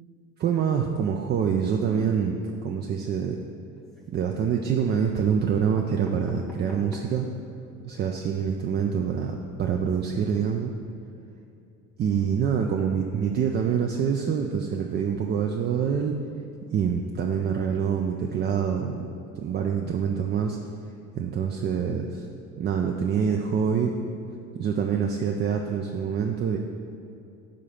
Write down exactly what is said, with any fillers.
Fue más como hobby. Yo también, como se dice, de bastante chico me había instalado un programa que era para crear música, o sea, sin el instrumento para, para producir, digamos. Y nada, como mi, mi tío también hace eso, entonces le pedí un poco de ayuda a él y también me regaló mi teclado, varios instrumentos más. Entonces, nada, lo tenía ahí de hobby. Yo también hacía teatro en su momento y